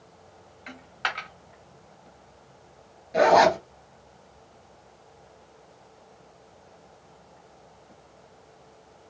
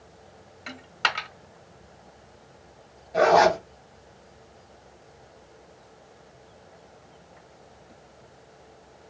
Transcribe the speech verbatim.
(no speech)